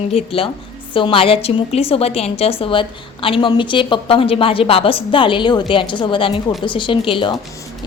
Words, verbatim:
घेतलं. सो माझ्या चिमुकलीसोबत यांच्यासोबत आणि मम्मीचे पप्पा म्हणजे माझे बाबासुद्धा आलेले होते. यांच्यासोबत आम्ही फोटो सेशन केलं.